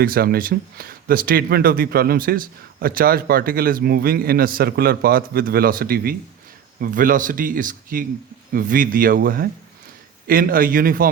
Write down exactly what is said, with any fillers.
examination. The statement of the problem says a charged particle is moving in a circular path with velocity v. Velocity इसकी v दिया हुआ है in a uniform